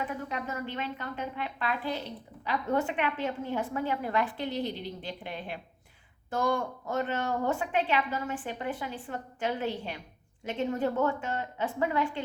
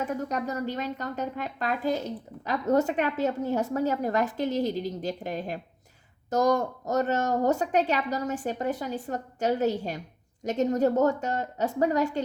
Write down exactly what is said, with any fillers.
बता दूं कि आप दोनों डिवाइन काउंटर पार्ट है। आप हो सकता है आप ये अपनी हस्बैंड या अपने वाइफ के लिए ही रीडिंग देख रहे हैं, तो और हो सकता है कि आप दोनों में सेपरेशन इस वक्त चल रही है, लेकिन मुझे बहुत हस्बैंड वाइफ के